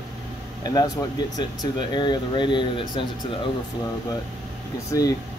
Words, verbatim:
and that's what gets it to the area of the radiator that sends it to the overflow. But you can see